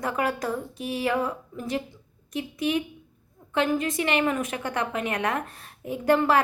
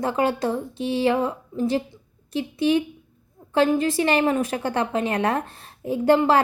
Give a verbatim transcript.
कळतं की म्हणजे किती कंजूसी नाही म्हणू शकत आपण याला, एकदम बार